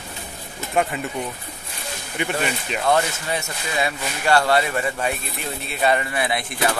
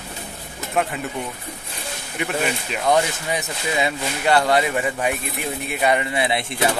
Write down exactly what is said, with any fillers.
उत्तराखंड को रिप्रेजेंट किया। और इसमें सबसे अहम भूमिका हमारे भरत भाई की थी, उन्हीं के कारण मैं एन आई सी जा